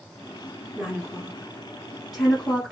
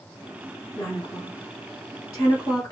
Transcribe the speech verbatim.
nine o'clock, ten o'clock.